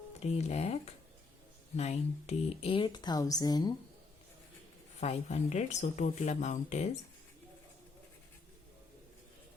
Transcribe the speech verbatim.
three lakh ninety-eight thousand five hundred. So total amount is